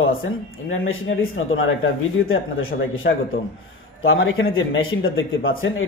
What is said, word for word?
আছেন ইমরান মেশিনারিজ নতুন আর একটা ভিডিওতে আপনাদের সবাইকে স্বাগতম। তো আমার এখানে যে মেশিনটা দেখতে পাচ্ছেন